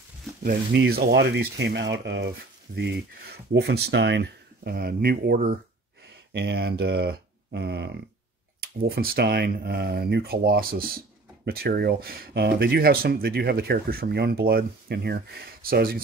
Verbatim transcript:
Then these, a lot of these came out of the Wolfenstein uh, New Order and uh, um, Wolfenstein uh, New Colossus material. Uh, they do have some. They do have the characters from Youngblood in here. So as you can